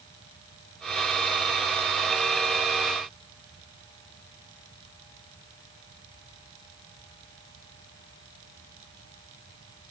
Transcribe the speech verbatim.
(no speech)